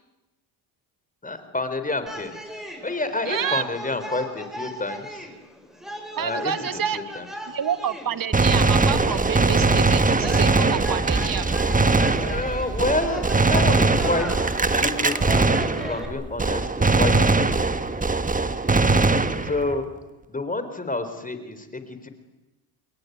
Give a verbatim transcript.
Not pounded yam care. But yeah, I eat pounded yam quite a few times. Uh, I because eat they it a few said times. the work of pounded yam, apart from being mistakes, it is a form of pounded yam. Uh, well, I kind of quite eat it. If I'm being honest, it's quite tasty. So the one thing I'll say is Ekiti